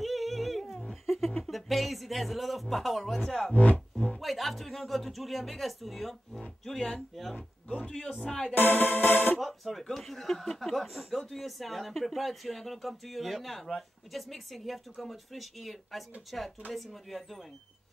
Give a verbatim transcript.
The bass, it has a lot of power. Watch out. Wait, after we're gonna go to Julian Vega's studio. Julian, yeah. Go to your side. And oh, sorry. Go to the, go, go to your sound yeah. and prepare tune. I'm gonna come to you yep. right now. Right. We're just mixing. You have to come with fresh ear, as escuchar, to listen what we are doing.